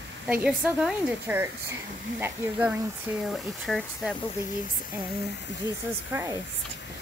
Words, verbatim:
that you're still going to church, that you're going to a church that believes in Jesus Christ.